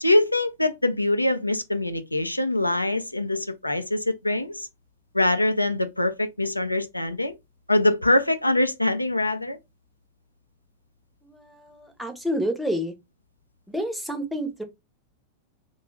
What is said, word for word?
Do you think that the beauty of miscommunication lies in the surprises it brings rather than the perfect misunderstanding? Or the perfect understanding, rather? Well, absolutely. There's something th-